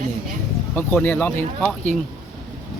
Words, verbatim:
นี่บางคนเนี่ยร้องเพลงเพราะจริง